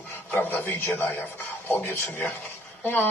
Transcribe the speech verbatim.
prawda wyjdzie na jaw. Obiecuję. No.